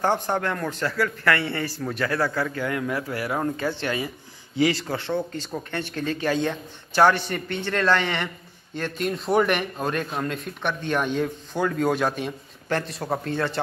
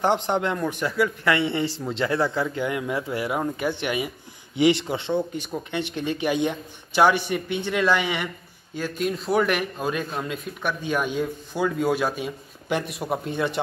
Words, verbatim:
साहब साहब हैं मोटरसाइकिल पे आए हैं, इस मुजाहिदा करके आए हैं। मैं तो हैरान कैसे आए हैं। ये इसको शौक इसको खींच के लेके आई है। चार इसमें पिंजरे लाए हैं, ये तीन फोल्ड हैं और एक हमने फिट कर दिया, ये फोल्ड भी हो जाते हैं। पैंतीस सौ का पिंजरा